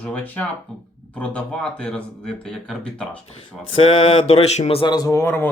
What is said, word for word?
споживача продавати, як арбітраж працювати. Це, до речі, ми зараз говоримо